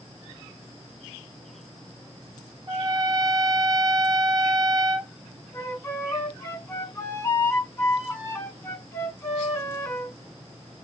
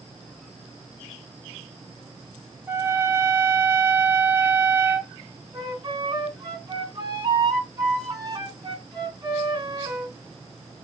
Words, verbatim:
(no speech)